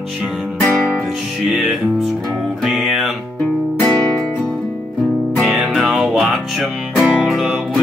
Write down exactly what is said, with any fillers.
watching the ships roll in, and I'll watch them roll away.